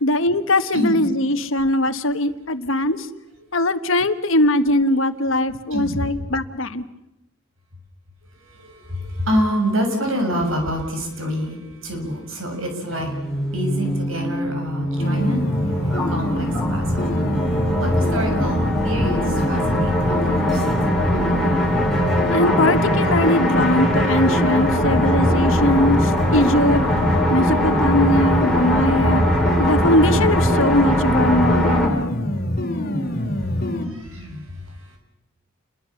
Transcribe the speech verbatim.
The Inca civilization was so in- advanced. I love trying to imagine what life was like back then. Um, that's what I love about history too. So it's like piecing together a giant, complex puzzle. What historical periods fascinate you the most? I'm particularly drawn to ancient civilizations, Egypt, Mesopotamia, the Maya, the foundation of so much of our modern world.